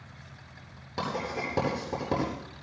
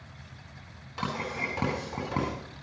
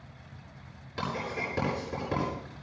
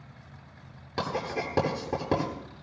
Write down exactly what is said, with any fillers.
(no speech)